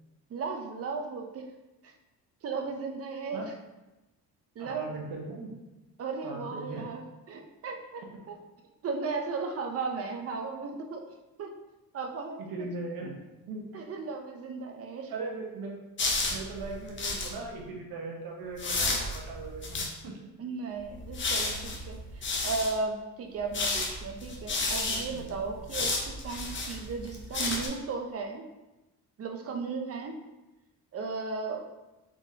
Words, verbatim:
Love, love, love is in the air. हाँ हवा Love. में तो हूँ अरे सांस वाह लेने यार, तुमने ऐसे बोला हवा में, हवा में तो हवा में इट इज कुछ love is in the air. अरे मैं मैं मैं तो लाइफ में नहीं बोला इट इज दैट तभी मेरे को लगा पता हो गया नहीं चलो ठीक है। अ, ठीक है अब मैं पूछती हूँ, ठीक है अब ये बताओ कि ऐसी कौन सी चीज़ है जिसका मुंह तो है, मतलब उसका मुंह है, अ,